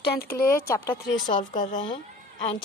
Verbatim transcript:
tenth के लिए chapter three solve कर रहे हैं एंड